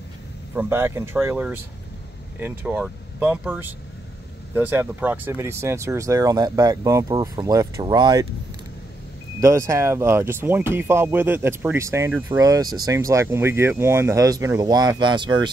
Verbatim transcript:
from backing trailers into our bumpers. It does have the proximity sensors there on that back bumper from left to right. It does have uh, just one key fob with it. That's pretty standard for us. It seems like when we get one, the husband or the wife, vice versa,